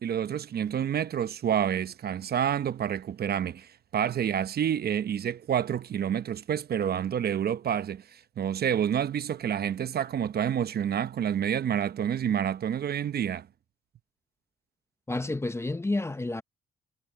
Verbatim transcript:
y los otros quinientos metros suave, descansando para recuperarme. Parce, y así eh, hice cuatro kilómetros, pues, pero dándole duro, parce. No sé, vos no has visto que la gente está como toda emocionada con las medias maratones y maratones hoy en día. Parce, pues hoy en día el